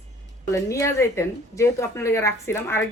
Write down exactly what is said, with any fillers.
নিয়ে যাইতেন, যেহেতু আপনারা রাখছিলাম। আরেক